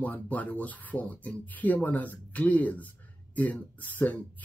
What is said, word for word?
One body was found in Caymanas Glades in Saint